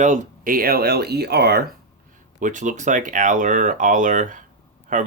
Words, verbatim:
spelled A L L E R, which looks like Aller, Aller, however